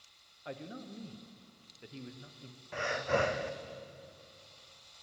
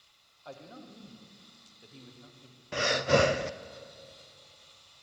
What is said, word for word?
I do not mean that he would not be